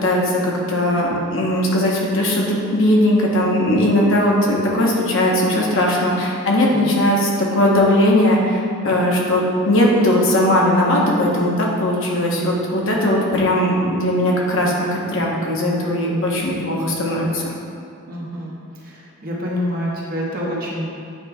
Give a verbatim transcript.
Пытаются как-то, м, сказать, да что ты бедненькая там, и иногда вот такое случается, ничего страшного. А нет, начинается такое давление, э, что нет, ты вот сама виновата, поэтому так получилось. Вот, вот это вот прям для меня как раз как тряпка, из-за этого и очень плохо становится. Мгм. Я понимаю тебя, это очень